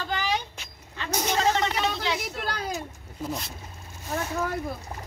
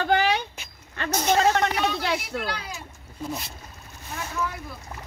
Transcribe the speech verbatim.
ভাই আপনি বড় কোন দিকে আসছো শোনো ওরা খাওয়াইবো